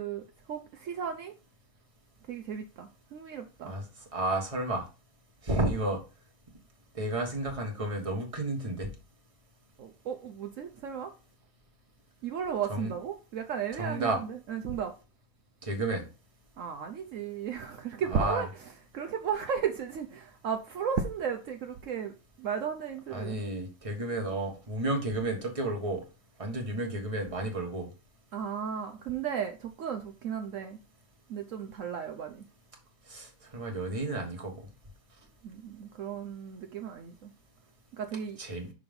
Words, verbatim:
그 시선이 되게 재밌다. 흥미롭다. 아, 아 설마 이거 내가 생각하는 거면 너무 큰 힌트인데? 어, 어 뭐지? 설마? 이걸로 맞춘다고? 정... 약간 애매한 건데. 응, 정답. 개그맨. 아 아니지. 그렇게 뻔하 아... 그렇게 뻔하게 주지. 아 프로신데 어떻게 그렇게 말도 안 되는 힌트를. 아니 개그맨 어 무명 개그맨 적게 벌고 완전 유명 개그맨 많이 벌고. 아 근데 접근은 좋긴 한데 근데 좀 달라요 많이. 설마 연예인은 아닐 거고. 음, 그런 느낌은 아니죠. 그러니까 되게 재미